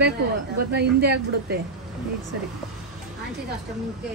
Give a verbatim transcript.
ಬೇಕು ಗೊತ್ತಾ ಹಿಂದೆ ಆಗ್ಬಿಡುತ್ತೆ ಈಗ ಸರಿ ಆಂಟಿಗೆ ಅಷ್ಟೇ ಮುಖ್ಯ